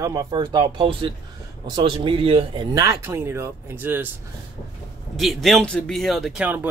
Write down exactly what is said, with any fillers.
My first thought, post it on social media and not clean it up and just get them to be held accountable.